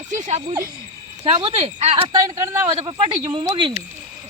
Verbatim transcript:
શું સાબુદી સાબુદી આ તૈન કણ ના હોય તો પડી ગયું હું મોગી ની